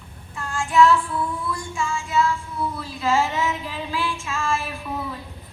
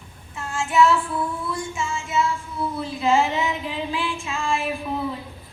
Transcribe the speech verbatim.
ताजा फूल ताजा फूल घर घर में छाए फूल।